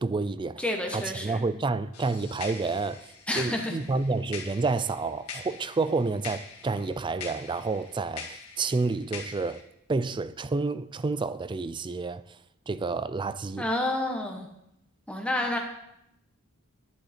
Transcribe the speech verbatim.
多一点，这个它前面会站站一排人，就一方面是人在扫，后车后面再站一排人，然后再清理就是被水冲冲走的这一些这个垃圾。哦，哇，那那